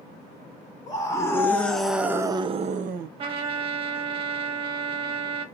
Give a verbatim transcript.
(no speech)